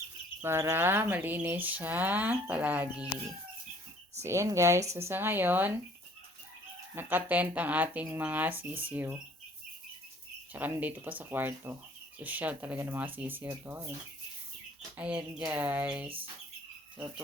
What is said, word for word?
para malinis siya palagi. So, yan guys. So, sa ngayon, nakatent ang ating mga sisiw. Tsaka nandito pa sa kwarto. Social talaga ng mga sisiw to eh. Ayan guys. So,